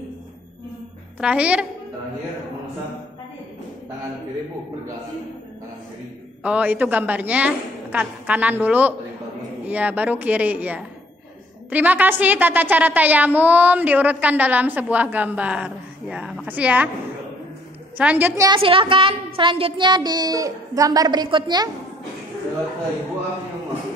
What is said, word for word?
Terakhir? Terakhir mengusap tangan kiri Bu, bergerak tangan kiri. Oh, itu gambarnya kan kanan dulu. Iya, baru kiri ya. Terima kasih, tata cara tayamum diurutkan dalam sebuah gambar. Ya, makasih ya. Selanjutnya silakan, selanjutnya di gambar berikutnya.